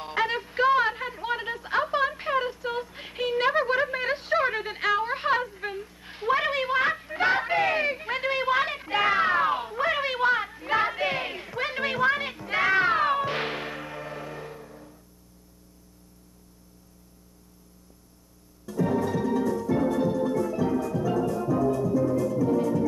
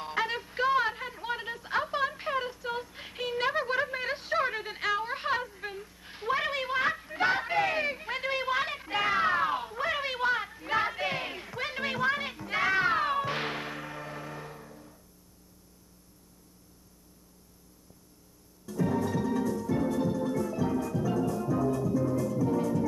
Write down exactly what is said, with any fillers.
And if God hadn't wanted us up on pedestals, he never would have made us shorter than our husbands. What do we want? Nothing! When do we want it? Now! What do we want? Nothing! When do we want it? Now!